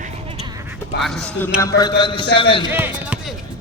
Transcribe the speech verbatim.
Passes to number twenty-seven.